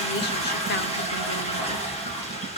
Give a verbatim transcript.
relationship now.